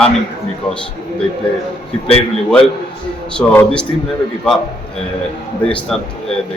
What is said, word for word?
coming because they play. He played really well. So this team never give up. Uh, they start uh, the